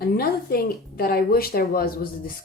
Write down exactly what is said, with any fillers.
Another thing that I wish there was was a discussion